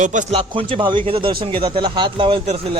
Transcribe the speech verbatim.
जवळपास लाखोंचे भाविक हे दर्शन घेतात, त्याला हात लावायला तरसलेले